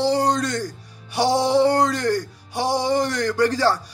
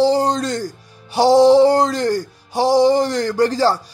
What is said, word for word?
Hardy, Hardy, Hardy. Break it down.